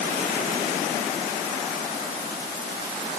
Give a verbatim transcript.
(no speech)